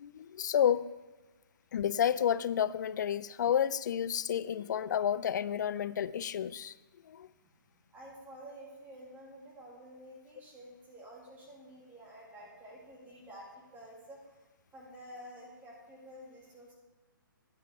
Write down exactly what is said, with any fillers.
So, besides watching documentaries, how else do you stay informed about the environmental issues? I follow a few environmental organizations uh, on social media and I try to read articles from the capital resource.